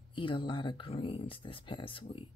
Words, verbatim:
eat a lot of greens this past week.